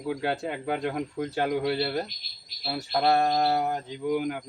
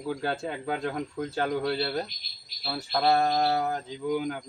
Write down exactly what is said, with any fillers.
good গাছে একবার যখন ফুল চালু হয়ে যাবে তখন সারা জীবন